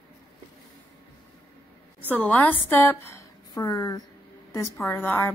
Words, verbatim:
So the last step for this part of the eyeball